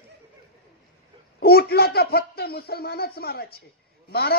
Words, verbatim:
कुठला तर फक्त मुसलमानच मारायचे. मारा